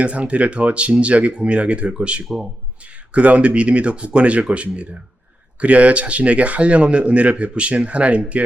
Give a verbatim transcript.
상태를 더 진지하게 고민하게 될 것이고 그 가운데 믿음이 더 굳건해질 것입니다. 그리하여 자신에게 한량없는 은혜를 베푸신 하나님께